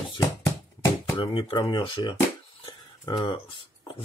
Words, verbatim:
Все, прям не промнешь ее.